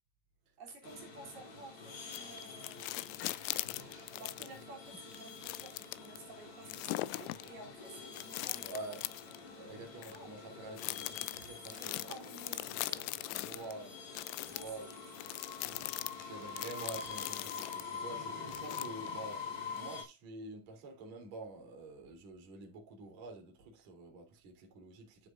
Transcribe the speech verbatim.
Ah, c'est comme si tu penses à toi, en fait. La première fois, en fait, c'est dans le cœur que tu n'installes pas et après, c'est tout. Ouais, exactement. Comment ça fait la je vois, je vois. C'est vraiment je pense que bon, moi je suis une personne quand même, bon, euh, je, je lis beaucoup d'ouvrages et de trucs sur euh, bon, tout ce qui est psychologie, psychiatrie.